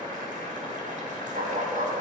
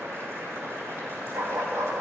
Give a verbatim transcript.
(no speech)